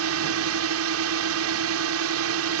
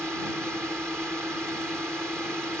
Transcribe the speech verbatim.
(no speech)